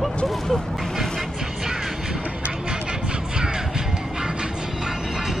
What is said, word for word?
멈춰 멈춰.